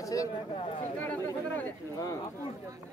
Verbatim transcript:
আছে